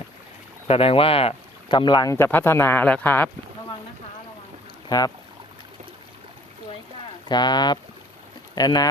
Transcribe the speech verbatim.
แสดงว่ากำลังจะพัฒนาแล้วครับระวังนะคะระวังครับสวยค่ะครับแอนนา